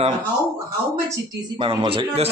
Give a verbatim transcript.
Um, how how much it is? It Madam, just